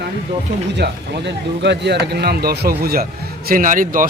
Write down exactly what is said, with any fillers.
নারীর দশভুজা, আমাদের দুর্গা যে আর নাম দশভুজা, সেই নারীর দশ